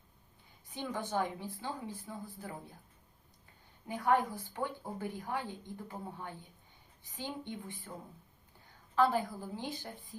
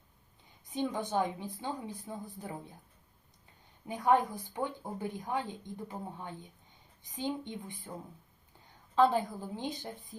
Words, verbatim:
Всім бажаю міцного-міцного здоров'я. Нехай Господь оберігає і допомагає всім і в усьому. А найголовніше – всім